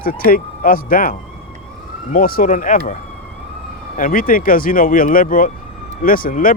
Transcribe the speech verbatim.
to take us down, more so than ever. And we think, as you know, we are liberal. Listen, liberal.